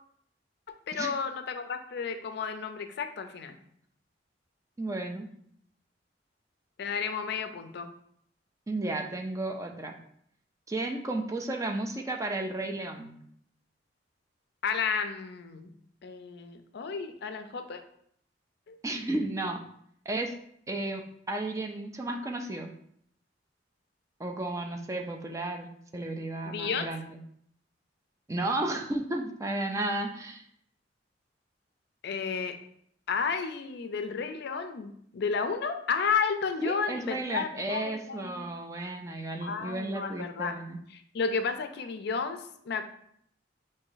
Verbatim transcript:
pero no te acordaste de como del nombre exacto al final. Bueno, Te daremos medio punto. ya tengo otra. ¿Quién compuso la música para El Rey León? Alan. Eh, ¿hoy? Alan Hopper. No, es eh, alguien mucho más conocido. O como, no sé, popular, celebridad más Beyoncé. grande. No, para nada. Eh, ay, del Rey León. ¿De la uno? Ah, Elton Sí, John, El Rey León. ¿verdad? Eso, bueno, igual, Ay, igual no la me tuviste acordaba. buena. Lo que pasa es que Beyoncé me